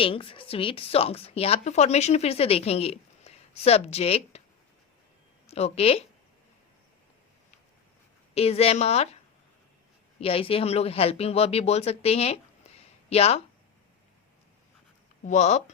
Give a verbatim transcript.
Sings sweet songs. यहाँ पे formation फिर से देखेंगे, subject okay is M R, या इसे हम लोग हेल्पिंग वर्ब भी बोल सकते हैं, या वर्ब